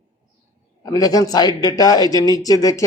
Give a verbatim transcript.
আমি দেখেন side data এই যে নিচে দেখে